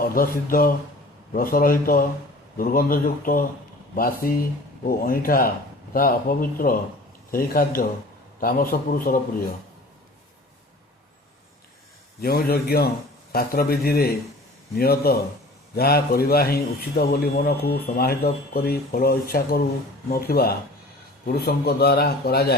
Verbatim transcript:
ଅର୍ଦ୍ଧସିଦ୍ଧ, ରସରହିତ, ଦୁର୍ଗନ୍ଧଯୁକ୍ତ, ବାସି ଓ ଅଇଁଠା ତା ଅପବିତ୍ର ସେହି ଖାଦ୍ୟ ତାମସ ପୁରୁଷର ପ୍ରିୟ। ଯେଉଁ ଯଜ୍ଞ ଶାସ୍ତ୍ରବିଧିରେ ନିୟତ, ଯାହା କରିବା ହିଁ ଉଚିତ ବୋଲି ମନକୁ ସମାହିତ କରି ଫଳ ଇଚ୍ଛା କରୁ ନଥିବା ପୁରୁଷଙ୍କ ଦ୍ୱାରା କରାଯାଏ